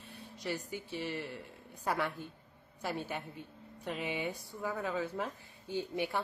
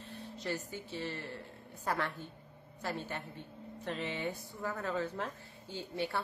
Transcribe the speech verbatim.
Je sais que ça m'arrive, ça m'est arrivé très souvent malheureusement, et, mais quand